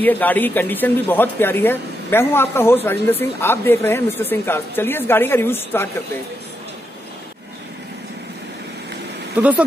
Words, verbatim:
ये गाड़ी की कंडीशन भी बहुत प्यारी है। मैं हूं आपका होस्ट राजेंद्र सिंह, आप देख रहे हैं मिस्टर सिंह कार्स। चलिए इस गाड़ी का रिव्यू स्टार्ट करते हैं। तो दोस्तों